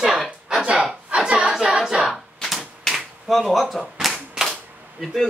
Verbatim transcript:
Aca, aca, aca, aca, aca. Ano, aca. Itu